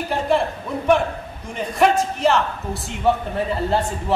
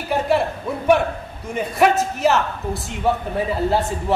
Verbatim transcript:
कर कर उन पर तूने खर्च किया तो उसी वक्त मैंने अल्लाह से दुआ